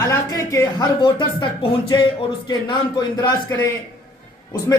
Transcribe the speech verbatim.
इलाके के हर वोटर्स तक पहुंचे और उसके नाम को इंदराज करें। उसमें